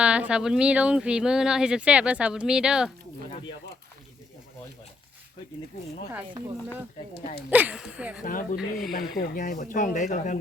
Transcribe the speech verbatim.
สาวบุญมีลงฝีมือเนาะให้แซ่บๆแล้วสาวบุญมีเด้อเคยกินในกุ้งเนาะใส่กุ้งเด้อใส่กุ้งใหญ่สาวบุญมีมันโกกใหญ่บ่ช่องใดก็ทำ